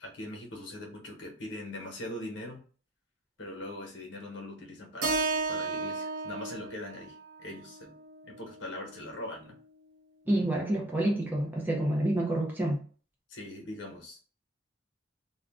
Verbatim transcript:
aquí en México sucede mucho que piden demasiado dinero, pero luego ese dinero no lo utilizan para, para la iglesia. Nada más se lo quedan ahí. Ellos, en, en pocas palabras, se lo roban, ¿no? Igual que los políticos, o sea, como la misma corrupción. Sí, digamos.